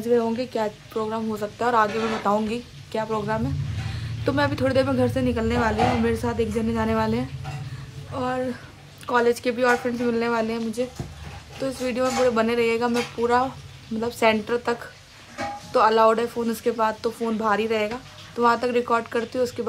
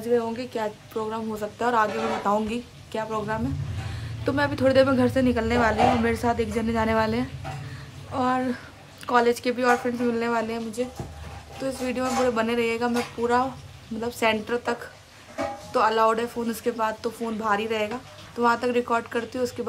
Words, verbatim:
रहे होंगे क्या प्रोग्राम हो सकता है और आगे मैं बताऊंगी क्या प्रोग्राम है। तो मैं अभी थोड़ी देर में घर से निकलने वाली हूँ, मेरे साथ एक जने जाने वाले हैं और कॉलेज के भी और फ्रेंड्स मिलने वाले हैं मुझे। तो इस वीडियो में पूरे बने रहिएगा, मैं पूरा मतलब सेंटर तक तो अलाउड है फ़ोन, उसके बाद तो फ़ोन बाहर ही रहेगा, तो वहाँ तक रिकॉर्ड करती हूँ। उसके